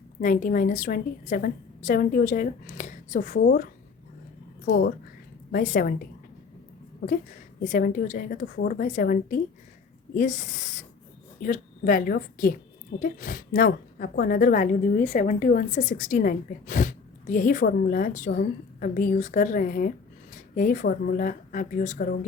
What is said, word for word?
Ninety minus twenty seven seventy हो जाएगा. So four four by seventy. Okay, ये seventy हो जाएगा. तो four by seventy is your value of के. ओके, नाउ आपको अनदर वैल्यू दी हुई है सेवेंटी वन से सिक्सटी नाइन पे. तो यही फार्मूला जो हम अभी यूज़ कर रहे हैं, यही फार्मूला आप यूज़ करोगे